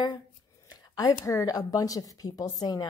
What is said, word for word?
I've heard a bunch of people say now